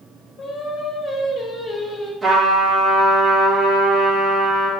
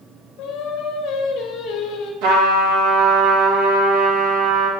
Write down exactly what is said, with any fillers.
Bye.